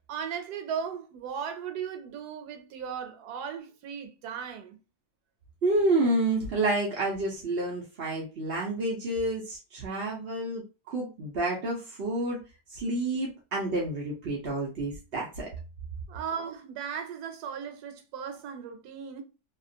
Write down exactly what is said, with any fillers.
Honestly, though, what would you do with your all free time? Hmm, like I just learn five languages, travel, cook better food, sleep, and then repeat all these. That's it. Oh, that is a solid rich person routine.